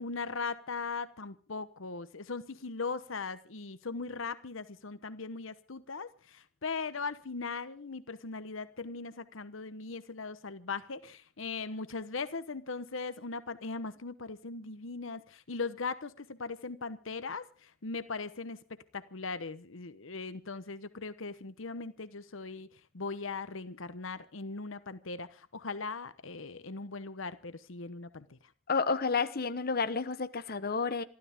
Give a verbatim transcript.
Una rata tampoco, s- son sigilosas y son muy rápidas y son también muy astutas, pero al final mi personalidad termina sacando de mí ese lado salvaje eh, muchas veces, entonces una pa- y además que me parecen divinas y los gatos que se parecen panteras me parecen espectaculares, eh, entonces yo creo que definitivamente yo soy, voy a reencarnar en una pantera, ojalá eh, en un buen lugar, pero sí en una pantera. O- ojalá sí en un lugar lejos de cazadores